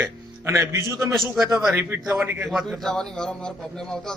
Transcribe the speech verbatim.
અને બીજું તમે શું કહેતા હતા? રિપીટ થવાની કઈ વાત કરતા? વારંવાર પ્રોબ્લેમ આવતા